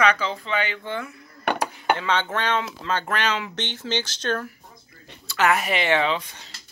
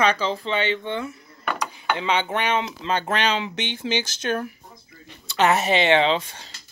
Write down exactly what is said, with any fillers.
taco flavor. In my ground, my ground beef mixture, I have